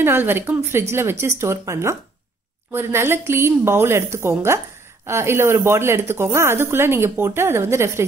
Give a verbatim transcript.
நாள் வரைக்கும் ஃப்ரிட்ஜ்ல வச்சு ஸ்டோர் பண்ணலாம். ஒரு நல்ல கிளீன் பவுல் எடுத்துக்கோங்க, இல்ல ஒரு பாட்டில் எடுத்துக்கோங்க. அதுக்குள்ள நீங்க போட்டு அதை வந்து ரெஃப்ரிஜரேட்டர்